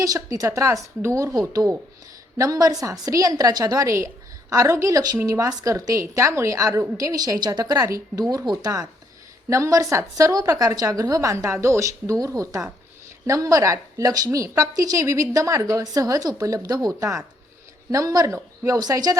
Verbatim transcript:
शक्तीचा त्रास दूर होतो. नंबर सहा, श्रीयंत्राच्याद्वारे आरोग्य लक्ष्मी निवास करते, त्यामुळे आरोग्यविषयीच्या तक्रारी दूर होतात. नंबर सात, सर्व प्रकारच्या ग्रहबाधा दोष दूर होतात. नंबर आठ, लक्ष्मी प्राप्तीचे विविध मार्ग सहज उपलब्ध होतात. नंबर नऊ, व्यवसायाच्या